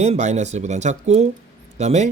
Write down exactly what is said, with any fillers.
마이너스 일보단 작고 그 다음에